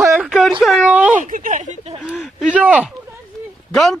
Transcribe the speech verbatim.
早く帰りたいよ。以上、元